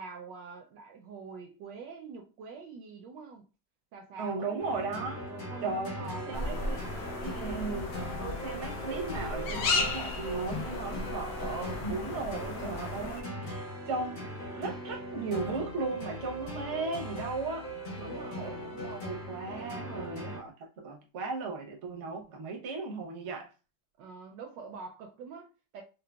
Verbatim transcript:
Xào ờ, đại hồi quế nhục quế gì gì đúng không? Xào Ừ, xào đúng rồi đó. ừ, không Trời ơi, không ngọt xem mấy lắm. clip ừm, tôi xem mấy clip mà ở trên TikTok nữa, không sợ bún rồi, trời ơi, trông rất rất nhiều bước luôn mà trông nó mê gì đâu á. Đúng rồi, lâu quá rồi họ thật sự là quá lời để tôi nấu cả mấy tiếng đồng hồ như vậy. Ờ, nấu phở bò cực lắm á. Tại